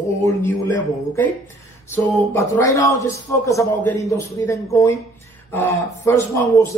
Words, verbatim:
whole new level, okay? So, but right now, just focus about getting those rhythm going. Uh, first one was